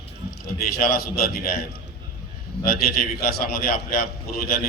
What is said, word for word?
देशाला सुद्धा दिल्या आहेत. राज्याच्या विकासामध्ये आपल्या पूर्वजांनी